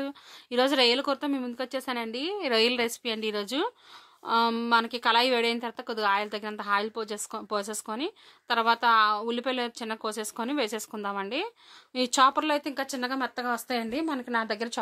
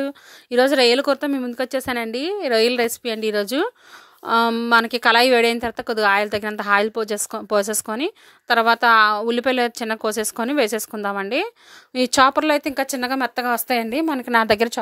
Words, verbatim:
ఈరోజు రొయ్యల కూరతో మీ ముందుకు వచ్చేసానండి. రొయ్యల రెసిపీ అండి. ఈరోజు మనకి కళాయి వేడైన తర్వాత కొద్దిగా ఆయిల్ తగినంత ఆయిల్ పోసేసుకో పోసేసుకొని తర్వాత ఉల్లిపాయలు చిన్న కోసేసుకొని వేసేసుకుందామండి. ఈ చాపర్లో అయితే ఇంకా చిన్నగా మెత్తగా వస్తాయండి. మనకి నా దగ్గర